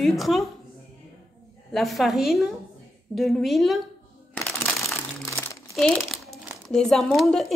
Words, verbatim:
sucre, la farine, de l'huile et les amandes